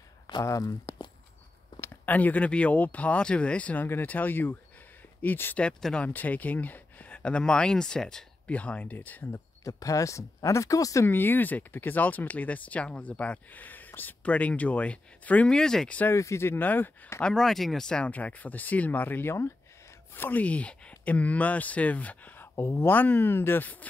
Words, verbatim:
Um, and you're going to be all part of this, and I'm going to tell you each step that I'm taking and the mindset behind it and the, the person. And of course the music, because ultimately this channel is about spreading joy through music. So if you didn't know, I'm writing a soundtrack for the Silmarillion. Fully immersive, wonderful